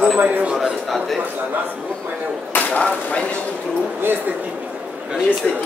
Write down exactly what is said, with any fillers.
Mult mai neutru. Da? Mai neutru. Nu este tipic. Nu este tipic.